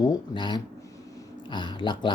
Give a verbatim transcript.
นะหลักๆ